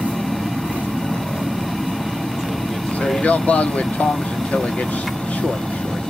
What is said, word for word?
So you don't bother with tongs until it gets short, short.